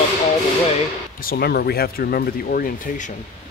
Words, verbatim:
all the way. So remember, we have to remember the orientation.